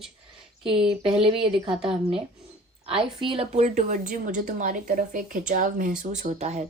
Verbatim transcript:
कि पहले भी ये दिखा था हमने। I feel a pull towards you, मुझे तुम्हारी तरफ एक खिंचाव महसूस होता है।